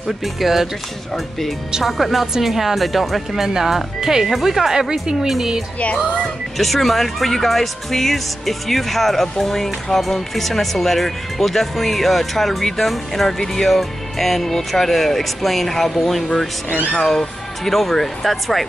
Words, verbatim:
would be good. Licorices are big. Chocolate melts in your hand. I don't recommend that. Okay, have we got everything we need? Yes. Just a reminder for you guys, please, if you've had a bullying problem, please send us a letter. We'll definitely uh, try to read them in our video, and we'll try to explain how bullying works and how to get over it. That's right.